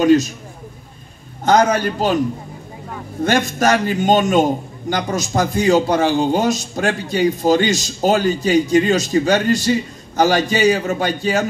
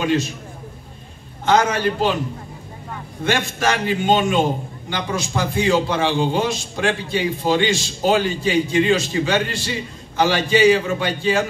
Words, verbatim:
Άρα λοιπόν δεν φτάνει μόνο να προσπαθεί ο παραγωγός, πρέπει και οι φορείς όλοι και η κυρίως κυβέρνηση αλλά και η Ευρωπαϊκή Ένωση